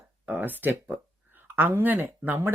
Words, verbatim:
Step. അങ്ങനെ നമ്മുടെ